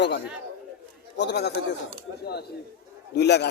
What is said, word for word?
কত টাকা চাইতেছ? দুই লাখ